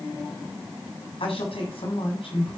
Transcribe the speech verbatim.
I shall take some lunch and